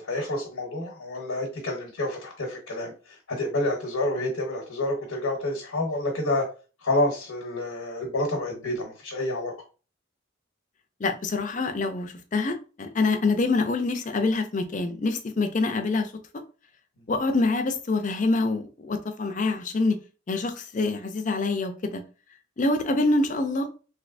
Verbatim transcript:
هيخلص الموضوع والّا أنتِ كلمتيها وفتحتيها في الكلام؟ هتقبلي اعتذاره وهي تقبل اعتذارِك وترجعوا تاني صحاب والّا كده خلاص ال البلاطة بقت بيضا ما فيش أي علاقة؟ لأ، بصراحة لو شُفتها أ أنا أنا دايمًا أقول نِفْسي أقابلها في مكان، نِفْسي في مكان أقابلها صُدفة إمم. وأقعد معاها بس وأفهّمها و وأتصافى معاها عشان هي شخص عزيز عليّا وكده. لو اتقابلنا إن شاء الله